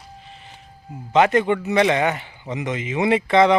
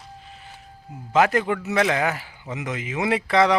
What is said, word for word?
ಬಾತಿ ಗುಡ್ಡ ಮೇಲೆ ಒಂದು ಯೂನಿಕ್ ಆದ